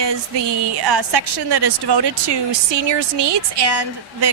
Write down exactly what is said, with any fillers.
is the uh, section that is devoted to seniors' needs, and the